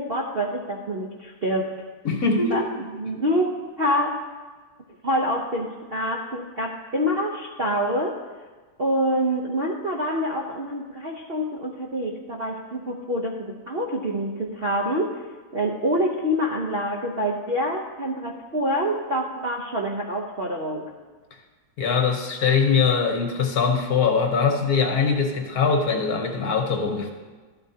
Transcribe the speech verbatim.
باز Gottes, dass man nicht stirbt. Es war super voll auf den Straßen, es gab immer Stau und manchmal waren wir auch immer drei Stunden unterwegs. Da war ich super froh, dass wir das Auto gemietet haben, denn ohne Klimaanlage bei der Temperatur, das war schon eine Herausforderung. Ja, das stelle ich mir interessant vor, aber da hast du dir ja einiges getraut, wenn du da mit dem Auto rumgefahren bist.